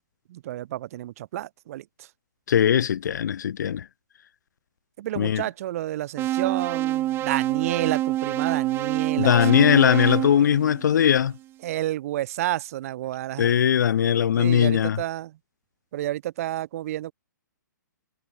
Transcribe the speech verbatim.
Todavía el papá tiene mucha plata, igualito. Sí, sí tiene, sí tiene. Los Mi... muchachos, lo de la ascensión, Daniela, tu prima Daniela. Daniela, Daniela tuvo un hijo en estos días. El huesazo, Naguara. Sí, Daniela, una sí, niña. Está, pero ya ahorita está como viendo